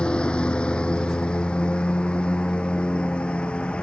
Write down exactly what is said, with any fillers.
(no speech)